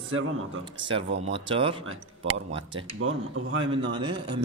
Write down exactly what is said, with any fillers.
سيرفو موتور سيرفو موتور بار مالته بار وهاي من هنا